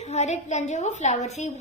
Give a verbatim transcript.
हर एक प्लांट जो है वो फ्लावर से